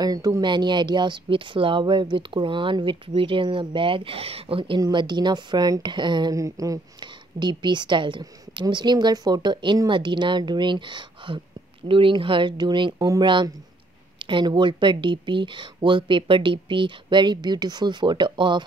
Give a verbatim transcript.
too many ideas with flower, with Quran, with written in a bag in Medina front um, D P style. Muslim girl photo in Medina during her, during her during Umrah. And wallpaper D P, wallpaper D P, very beautiful photo of